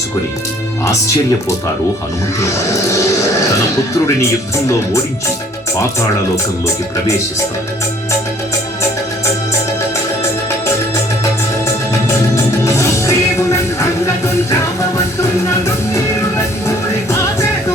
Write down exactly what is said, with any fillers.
తెలుసుకుని ఆశ్చర్యపోతారు హనుమంతుల వారు. తన పుత్రుడిని యుద్ధంలో ఓడించి పాతాళ లోకంలోకి ప్రవేశిస్తారు.